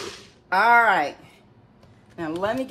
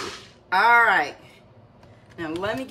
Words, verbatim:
All right. Now let me